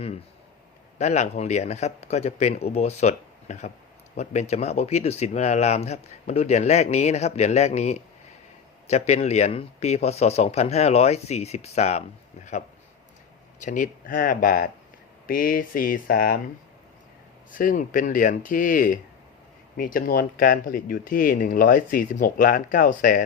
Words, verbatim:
ด้านหลังของเหรียญนะครับก็จะเป็นอุโบสถนะครับวัดเบญจมบพิตรดุสิตวนารามครับมาดูเหรียญแรกนี้นะครับเหรียญแรกนี้จะเป็นเหรียญปีพศสองพันห้าร้อยสี่สิบสามนะครับชนิดห้าบาทปีสี่สิบสามซึ่งเป็นเหรียญที่มีจำนวนการผลิตอยู่ที่หนึ่งร้อยสี่สิบหกล้านเก้าแสน